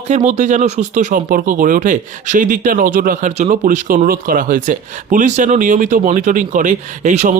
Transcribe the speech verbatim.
পক্ষের মধ্যে যেন সুস্থ সম্পর্ক গড়ে ওঠে সেই দিকটা নজর রাখার জন্য পুলিশকে অনুরোধ করা হয়েছে। পুলিশ যেন নিয়মিত মনিটরিং করে এই সমস্ত